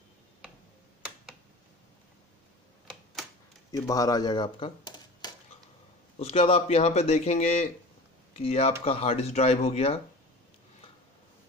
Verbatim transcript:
ये बाहर आ जाएगा आपका। उसके बाद आप यहाँ पे देखेंगे कि ये आपका हार्ड डिस्क ड्राइव हो गया।